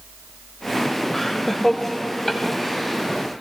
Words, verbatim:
I hope